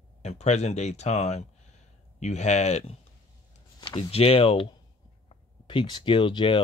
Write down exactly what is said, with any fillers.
in present day time, you had the jail, Peekskill jail,